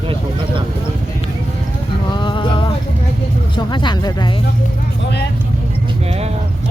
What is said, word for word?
ชงข้าวสารอ๋อชงข้าวสารแบบไหน